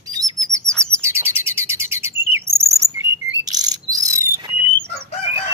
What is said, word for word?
(no speech)